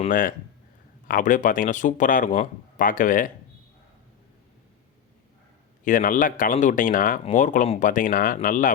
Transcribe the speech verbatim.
ஒன்று அப்படியே பார்த்திங்கன்னா சூப்பராக இருக்கும் பார்க்கவே. இதை நல்லா கலந்து விட்டிங்கன்னா மோர் குழம்பு பார்த்திங்கன்னா நல்லா